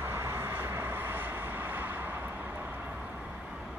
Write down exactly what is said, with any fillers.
(no speech)